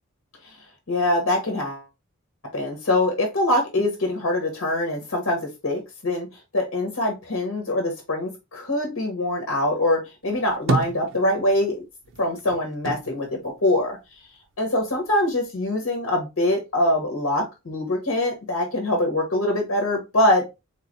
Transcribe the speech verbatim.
Yeah, that can happen. So if the lock is getting harder to turn and sometimes it sticks, then the inside pins or the springs could be worn out or maybe not lined up the right way from someone messing with it before. And so sometimes just using a bit of lock lubricant that can help it work a little bit better, but